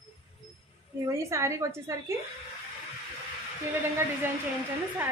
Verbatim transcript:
ఇగో ఈ శారీకి వచ్చేసరికి ఈ విధంగా డిజైన్ చేయించాను.